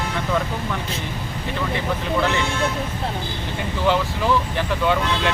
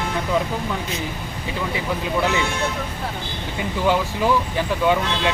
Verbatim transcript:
ఉన్నంత వరకు మనకి ఎటువంటి ఇబ్బందులు కూడా లేవు. విత్ ఇన్ టూ అవర్స్లో ఎంత దూరం